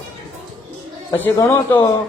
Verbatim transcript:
પછી ગણો તો